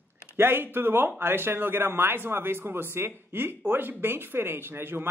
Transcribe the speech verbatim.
E aí, tudo bom? Alexandre Nogueira mais uma vez com você, e hoje bem diferente, né, Gilmar?